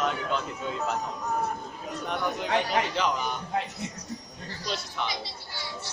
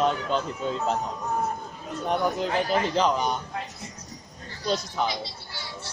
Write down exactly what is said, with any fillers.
搭一个高铁坐一班好了，那到坐一班高铁就好啦，不能去查了。